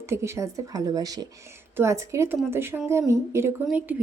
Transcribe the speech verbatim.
থেকে সাজতে ভালোবাসে। তো আজকে তোমাদের সঙ্গে আমি এরকম একটি